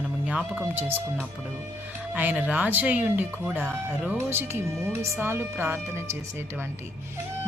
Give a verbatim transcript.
మనం జ్ఞాపకం చేసుకున్నప్పుడు ఆయన రాజయ్యుండి కూడా రోజుకి మూడు సార్లు ప్రార్థన చేసేటువంటి